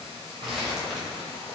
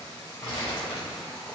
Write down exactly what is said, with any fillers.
(no speech)